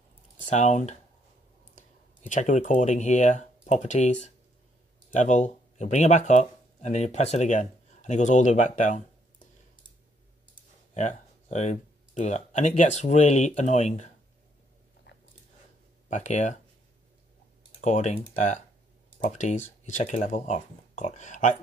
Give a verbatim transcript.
sound. You check your recording here, properties, level, you bring it back up, and then you press it again, and it goes all the way back down. Yeah, so you do that. And it gets really annoying. Back here, recording, that, properties, you check your level. Oh, God. Right,